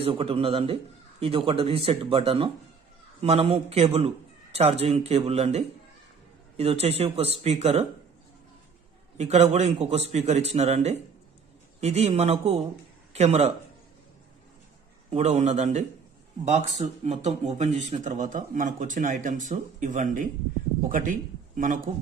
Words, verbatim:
ఒకటి ఉన్నదండి. ఇది ఒకటి రీసెట్ బటన్. మనము కేబుల్, ఛార్జింగ్ కేబుల్ అండి. ఇది వచ్చేసి ఒక స్పీకర్. ఇక్కడ కూడా ఇంకొక స్పీకర్ ఇచ్చినారండి. ఇది మనకు కెమెరా కూడా ఉన్నదండి. బాక్స్ మొత్తం ఓపెన్ చేసిన తర్వాత మనకు వచ్చిన ఐటమ్స్ ఇవ్వండి. ఒకటి మనకు